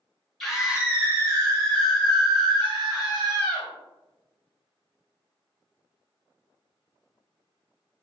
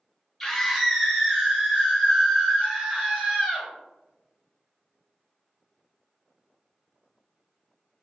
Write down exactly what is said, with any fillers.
(no speech)